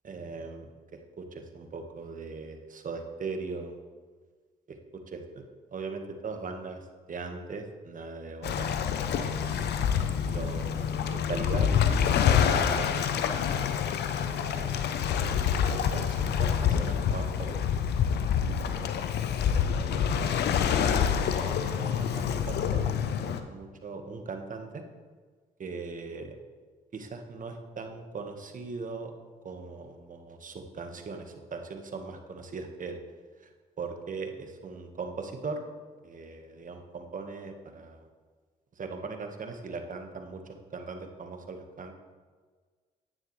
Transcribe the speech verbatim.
em, que escuches un poco de Soda Stereo, que escuches, eh, obviamente todas bandas de antes, nada de ahora, lo de calidad. Mucho un cantante que quizás no es tan conocido como sus canciones, sus canciones son más conocidas que él, porque es un compositor que, digamos, compone para, o sea, compone canciones y la cantan muchos cantantes famosos, las cantan